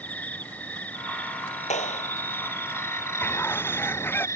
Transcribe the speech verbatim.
(no speech)